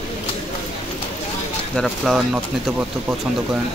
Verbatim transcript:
যারা ফ্লাওয়ার নথ নিতে পছন্দ করেন